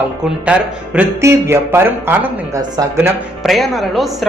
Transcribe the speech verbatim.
పాల్గొంటారు. వృత్తి వ్యాపారం ఆనందంగా సాగున ప్రయాణాలలో